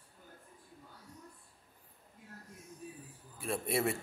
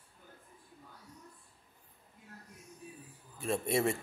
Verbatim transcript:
Grab evet